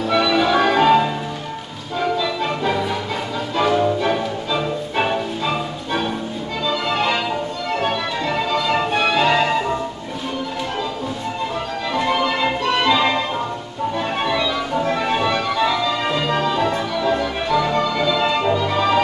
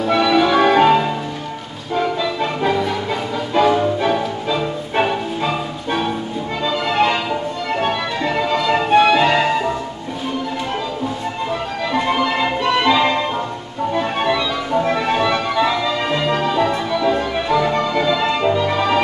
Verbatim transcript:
(no speech)